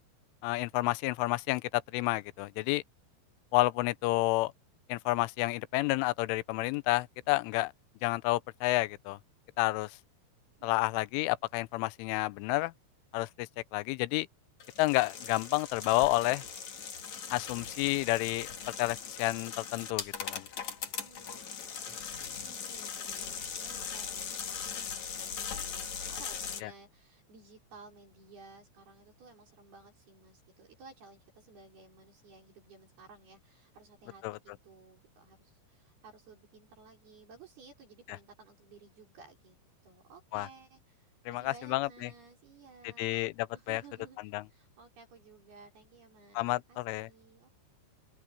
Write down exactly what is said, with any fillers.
eee, informasi-informasi yang kita terima gitu. Jadi, walaupun itu informasi yang independen atau dari pemerintah, kita nggak jangan terlalu percaya gitu. Kita harus telaah lagi apakah informasinya benar, harus recheck lagi. Jadi, kita nggak gampang terbawa oleh asumsi dari pertelevisian tertentu gitu kan. Ya, adanya digital media sekarang itu tuh emang serem banget sih Mas gitu. Itulah challenge kita sebagai manusia yang hidup zaman sekarang ya. Harus betul hati-hati betul. gitu gitu. Harus harus lebih pintar lagi. Bagus sih itu jadi Ya, peningkatan untuk diri juga gitu. Oke. wah terima Makasih kasih banyak banget nih, Mas. Iya. jadi dapat banyak sudut pandang. Oke aku juga. Thank you ya Mas. Selamat sore. Makasih.